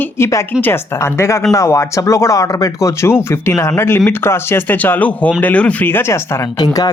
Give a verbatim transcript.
ఈ ప్యాకింగ్ చేస్తారు. అంతేకాకుండా వాట్సాప్ లో కూడా ఆర్డర్ పెట్టుకోవచ్చు. ఫిఫ్టీన్ హండ్రెడ్ లిమిట్ క్రాస్ చేస్తే చాలు హోమ్ డెలివరీ ఫ్రీగా చేస్తారంట. ఇంకా